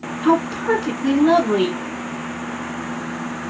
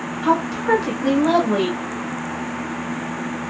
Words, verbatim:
How perfectly lovely!